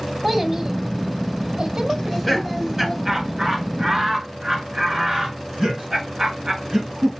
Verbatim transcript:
Hola, miren. Estamos presentando...